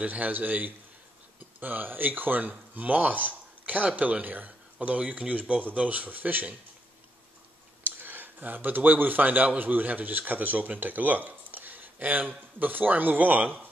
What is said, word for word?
It has a uh, acorn moth caterpillar in here, although you can use both of those for fishing. Uh, but the way we find out was we would have to just cut this open and take a look. And before I move on,